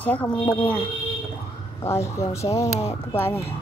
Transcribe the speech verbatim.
Sẽ không bung nha. Rồi giờ sẽ đúc lại nè.